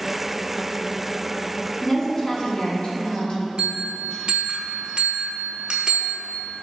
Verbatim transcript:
Next tab here to penalty.